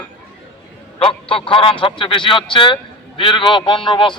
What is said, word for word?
রক্তক্ষরণ সবচেয়ে বেশি হচ্ছে। দীর্ঘ পনেরো বছর